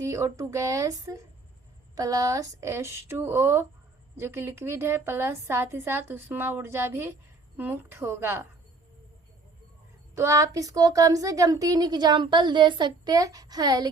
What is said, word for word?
सी O two gas plus H two O जो कि liquid है प्लस साथ ही साथ उष्मा ऊर्जा भी मुक्त होगा। तो आप इसको कम से कम तीन एग्जाम्पल दे सकते हैं।